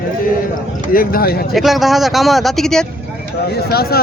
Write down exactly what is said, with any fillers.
एक दहा एक लाख दहा हजार. कामा दाती किती आहेत?